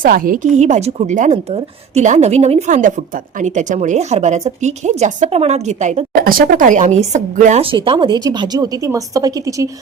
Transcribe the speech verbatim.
आहे की ही भाजी खुडल्यानंतर तिला नवीन नवीन फांद्या फुटतात आणि त्याच्यामुळे हरभऱ्याचं पीक हे जास्त प्रमाणात घेता येतं. अशा प्रकारे आम्ही सगळ्या शेतामध्ये जी भाजी होती ती मस्तपैकी तिची